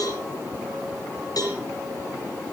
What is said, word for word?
(no speech)